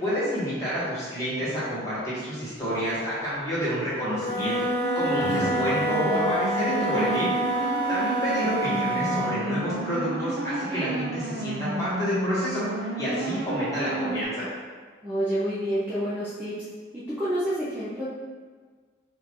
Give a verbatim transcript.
Puedes invitar a tus clientes a compartir sus historias a cambio de un reconocimiento, como un descuento o aparecer en tu boletín. También pedir opiniones sobre nuevos productos hace que la gente se sienta parte del proceso y así fomenta la confianza. Oye, muy bien, qué buenos tips. ¿Y tú conoces ejemplos